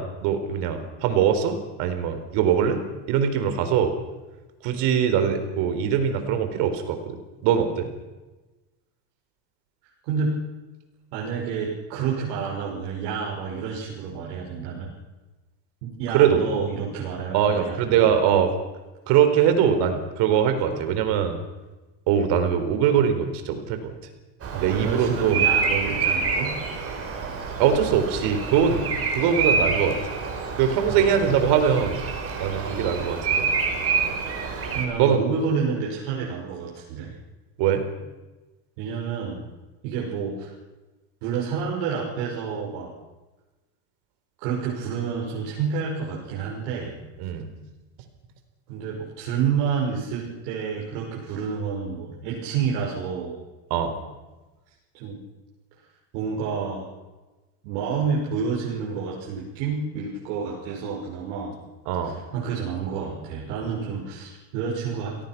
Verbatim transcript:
너 그냥 밥 먹었어? 아니면 이거 먹을래? 이런 느낌으로 가서 굳이 나는 뭐 이름이나 그런 건 필요 없을 것 같거든. 넌 어때? 근데 만약에 그렇게 말 안 하고 그냥 야, 막 이런 식으로 말해야 된다면 야, 그래도 너 이렇게 말해야 아, 야, 그래 말해야 돼. 내가 어 그렇게 해도 난 그거 할 것 같아. 왜냐면 어우 나는 왜 오글거리는 거 진짜 못할 것 같아. 내 그런 입으로 식으로 야, 또 너 있잖아. 아, 어쩔 수 없이 그건 그거보다 나은 것 같아. 그 평생 해야 된다고 하면 나는 그게 나은 것 같은데. 나는 너는 오글거리는 게 차라리 나은 것 같은데. 뭐해? 왜냐면 이게 뭐 물론 사람들 앞에서 막 그렇게 부르면 좀 창피할 것 같긴 한데 음. 근데 뭐 둘만 있을 때 그렇게 부르는 건 뭐 애칭이라서 아, 좀 뭔가 마음이 보여지는 것 같은 느낌일 것 같아서 그나마 아. 난 그게 좀 나은 것 같아. 나는 좀 여자친구